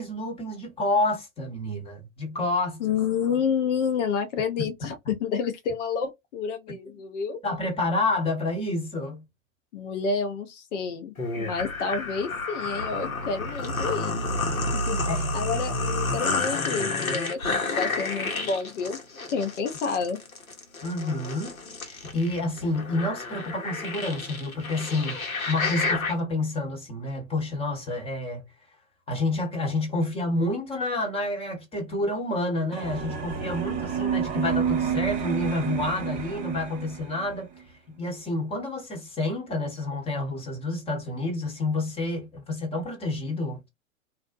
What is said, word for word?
loopings de costa, menina. De costas. Menina, não acredito. Deve ser uma loucura mesmo, viu? Tá preparada para isso? Mulher, eu não sei. Mas talvez sim, hein? Eu quero muito ir. Agora, eu quero muito ir, mulher. Vai ser muito bom, viu? Tenho pensado. Uhum. E assim, e não se preocupa com segurança, viu? Porque assim, uma coisa que eu ficava pensando assim, né? Poxa, nossa, é... A gente, a, a gente confia muito na, na arquitetura humana, né? A gente confia muito assim, né? De que vai dar tudo certo, ninguém vai voar dali, não vai acontecer nada. E assim, quando você senta nessas montanhas-russas dos Estados Unidos, assim, você, você é tão protegido,